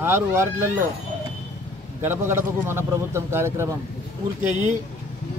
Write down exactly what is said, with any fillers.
ఆరు వార్డులలో గడప గడపకు మన ప్రభుత్వం కార్యక్రమం పూర్తి అయ్యి